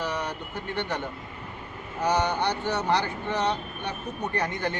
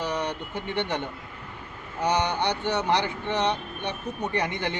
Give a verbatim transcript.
दुःखद निधन झालं. आज महाराष्ट्राला खूप मोठी हानी झाली.